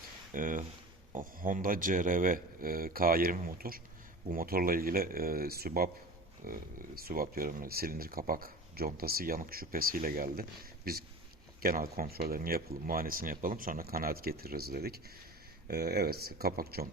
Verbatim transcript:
e, Honda C R V e, K yirmi motor. Bu motorla ilgili e, sübap, e, sübap diyorum, silindir kapak contası yanık şüphesiyle geldi. Biz genel kontrollerini yapalım, muayenesini yapalım, sonra kanaat getiririz dedik. E, evet, kapak conta